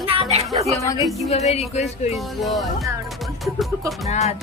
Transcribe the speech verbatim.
তুই আমাকে কিভাবে রিকোয়েস্ট করিস বল না।